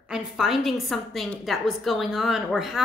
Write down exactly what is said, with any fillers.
and finding something that was going on or happening